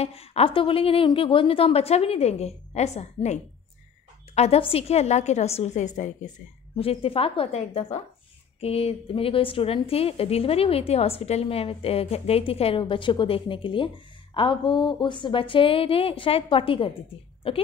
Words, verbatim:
आप तो बोलेंगे नहीं उनके गोद में तो हम बच्चा भी नहीं देंगे, ऐसा नहीं। अदब सीखे अल्लाह के रसूल से इस तरीके से। मुझे इत्तेफाक होता है एक दफ़ा कि मेरी कोई स्टूडेंट थी, डिलीवरी हुई थी हॉस्पिटल में, गई थी खैर बच्चे को देखने के लिए। अब उस बच्चे ने शायद पॉटी कर दी थी, ओके,